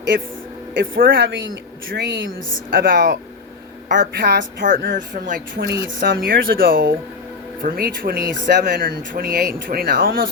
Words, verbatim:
if if we're having dreams about our past partners from like twenty some years ago, for me twenty-seven and twenty-eight and twenty-nine, almost